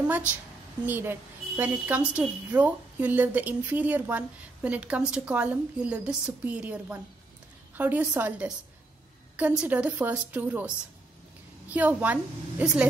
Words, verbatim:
much needed. When it comes to row, you live the inferior one. When it comes to column, you live the superior one. How do you solve this? Consider the first two rows. Here one is less